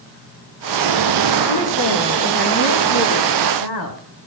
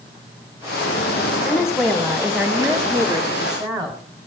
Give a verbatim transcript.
Venezuela is our nearest neighbor to the south.